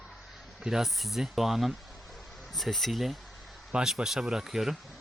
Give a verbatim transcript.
Biraz sizi doğanın sesiyle baş başa bırakıyorum.